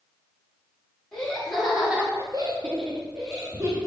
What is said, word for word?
(no speech)